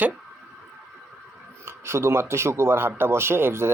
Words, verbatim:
শুধুমাত্র শুক্রবার হাটটা বসে এফজেড